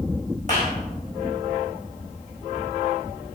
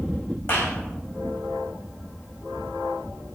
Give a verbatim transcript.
(no speech)